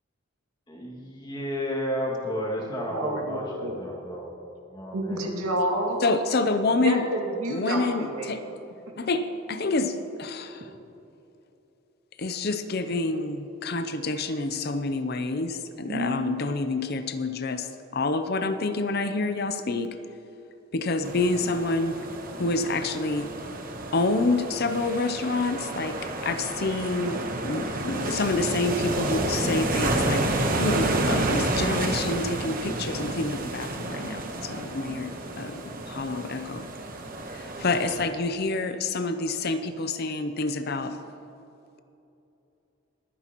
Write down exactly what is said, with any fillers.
Yeah, but it's not a whole bunch of stuff though. You know what I mean? Did you all? So so the woman you went and take. I think I think it's it's just giving contradiction in so many ways that I don't don't even care to address all of what I'm thinking when I hear y'all speak, because being someone who has actually owned several restaurants, like I've seen some of the same people who say things like, oh, this generation taking pictures. I'm thinking of the bathroom right now. That's what I'm hearing, a hollow echo. But it's like you hear some of these same people saying things about